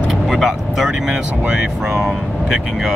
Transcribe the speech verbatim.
We're about thirty minutes away from picking up